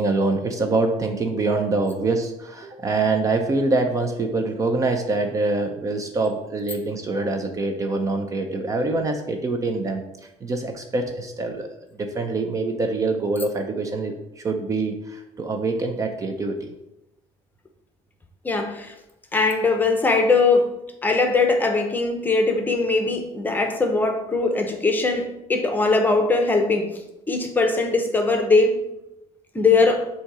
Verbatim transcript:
alone. It's about thinking beyond the obvious. And I feel that once people recognize that, uh, we'll stop labeling student as a creative or non-creative. Everyone has creativity in them. It just expressed itself differently. Maybe the real goal of education is- should be to awaken that creativity. Yeah, and uh, well side, uh, I love that awakening creativity. Maybe that's what true education it all about, uh, helping each person discover they their